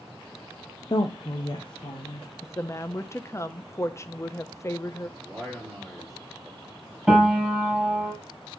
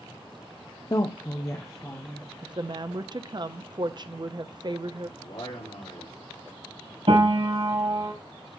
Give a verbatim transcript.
Oh, oh yes. If the man were to come, fortune would have favored her. Right on.